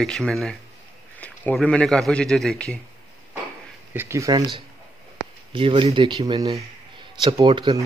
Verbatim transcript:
देखी मैंने, और भी मैंने काफ़ी चीज़ें देखी इसकी फ्रेंड्स। ये वाली देखी मैंने, सपोर्ट करने